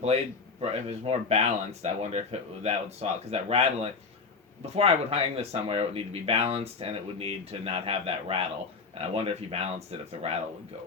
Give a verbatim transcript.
blade, if it was more balanced, I wonder if it that would solve, because that rattling, before I would hang this somewhere, it would need to be balanced, and it would need to not have that rattle. And I wonder if you balanced it, if the rattle would go